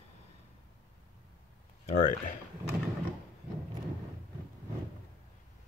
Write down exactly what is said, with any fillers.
All right.